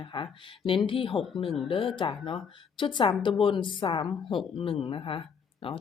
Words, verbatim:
นะคะเน้นที่หกหนึ่งเด้อจ้ะเนาะชุดสามตัวบนสามหกหนึ่งนะคะ